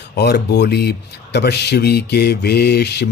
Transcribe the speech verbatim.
और बोली, तपस्वी के वेश